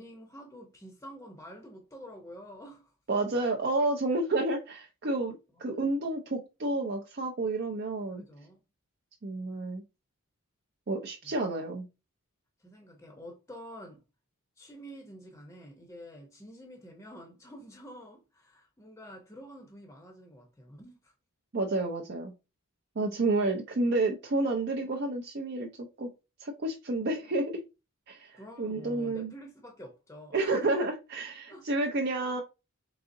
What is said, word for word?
하도 비싼 건 말도 못 하더라고요. 맞아요. 아 정말 그 그 운동복도 막 사고 이러면 그죠? 정말 어 쉽지 음. 않아요. 제 생각에 어떤 취미든지 간에 이게 진심이 되면 점점 뭔가 들어가는 돈이 많아지는 것 같아요. 맞아요, 맞아요. 아 정말 근데 돈 안 들이고 하는 취미를 좀 꼭 찾고 싶은데 그러면 뭐 운동을 넷플릭스밖에 없죠. 집에 그냥